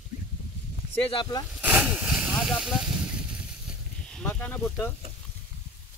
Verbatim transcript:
says आपला आणि आज आपलं मकाना बोट